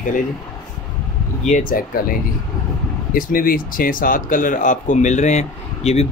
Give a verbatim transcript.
चले जी, ये चेक कर लें जी, इसमें भी छः सात कलर आपको मिल रहे हैं। ये भी